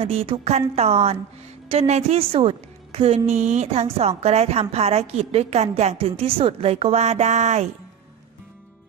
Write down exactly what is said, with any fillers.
ดีทุกขั้นตอนจนในที่สุดคืนนี้ทั้งสองก็ได้ทำภารกิจด้วยกันอย่างถึงที่สุดเลยก็ว่าได้